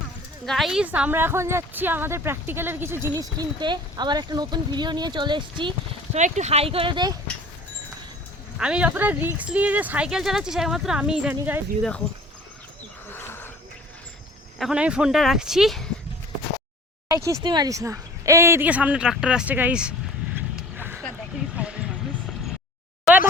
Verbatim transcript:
Guys আমরা এখন যাচ্ছি আমাদের প্র্যাকটিক্যালের কিছু জিনিস কিনতে। আবার একটা নতুন ভিডিও নিয়ে চলে এসেছি। সবাই একটু হাই করে দে। আমি যতটা রিস্ক নিয়ে যে সাইকেল চালাচ্ছি একমাত্র আমিই জানি। গাইস ভিউ দেখো। এখন আমি ফোনটা রাখছি। খিস্তি মারিস না। এইদিকে সামনে ট্রাক্টর আসছে গাইস।